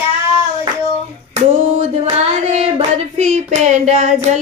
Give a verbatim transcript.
આવજો. બુધવારે બરફી પેંડા